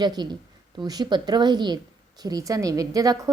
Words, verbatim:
पूजा केली, तुळशी पत्र वाहिली आहेत, खिरीचा नैवेद्य दाखवला.